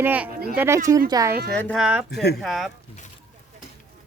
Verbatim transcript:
เนี่ยจะได้ชื่นใจเชิญครับเชิญครับ